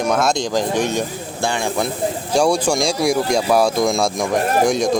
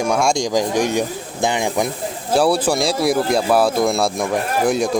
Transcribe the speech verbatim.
એમાં હારી ભાઈ જોઈ લો દાણે પણ ચૌદસો ને એકવીસ રૂપિયા ભાવ હતો એનો આજનો ભાઈ જોઈ લો તો